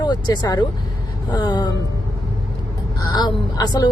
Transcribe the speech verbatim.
వచ్చేసారు. అసలు